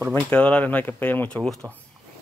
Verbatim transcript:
Por veinte dólares no hay que pedir mucho gusto.